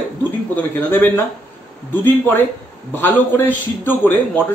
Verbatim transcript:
দুদিন প্রথমে খেতে দেবেন না, দুদিন পরে ভালো করে সিদ্ধ করে মটর